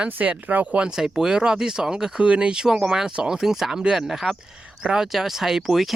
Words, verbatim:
เสร็จเราควรใส่ปุ๋ยรอบที่สองก็คือในช่วงประมาณ สองถึงสาม เดือนนะครับเราจะใส่ปุ๋ย